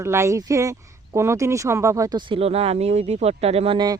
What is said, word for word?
লাইফে কোনোদিনই সম্ভব হয়তো ছিল না আমি ওই বিপদটারে মানে